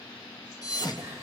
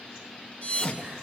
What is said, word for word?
(no speech)